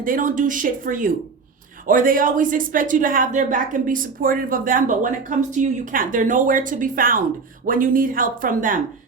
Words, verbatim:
they don't do shit for you. Or they always expect you to have their back and be supportive of them, but when it comes to you, you can't. They're nowhere to be found when you need help from them.